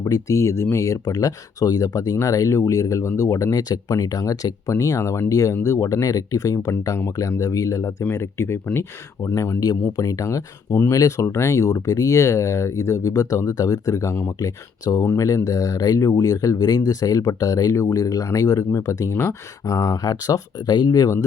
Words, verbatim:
அப்படி தீ எதுவுமே ஏற்படல. ஸோ இதை பார்த்திங்கன்னா ரயில்வே ஊழியர்கள் வந்து உடனே செக் பண்ணிட்டாங்க. செக் பண்ணி அந்த வண்டியை வந்து உடனே ரெக்டிஃபையும் பண்ணிட்டாங்க மக்களே. அந்த வீல் எல்லாத்தையுமே ரெக்டிஃபை பண்ணி உடனே வண்டியை மூவ் பண்ணிட்டாங்க. உண்மையிலே சொல்கிறேன், இது ஒரு பெரிய இது விபத்தை வந்து தவிர்த்துருக்காங்க மக்களே. ஸோ உண்மையிலே இந்த ரயில்வே ஊழியர்கள் விரைந்து செயல்பட்ட ரயில்வே ஊழியர்கள் அனைவருக்குமே பார்த்திங்கன்னா ஹேட்ஸ் ஆஃப். ரயில்வே வந்து